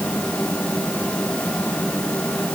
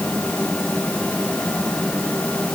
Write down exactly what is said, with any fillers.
(no speech)